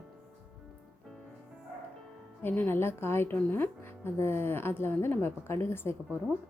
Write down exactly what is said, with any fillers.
எண்ணெய் நல்லா காயிட்டோன்னா அது அதில் வந்து நம்ம இப்போ கடுகு சேர்க்க போகிறோம்.